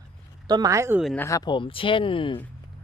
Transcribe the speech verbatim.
ต้นไม้อื่นนะครับผมเช่น